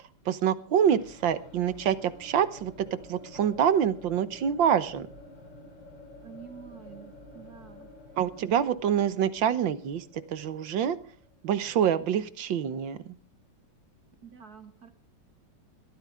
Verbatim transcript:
Познакомиться и начать общаться, вот этот вот фундамент, он очень важен. Понимаю, да. А у тебя вот он изначально есть. Это же уже большое облегчение. Да, ар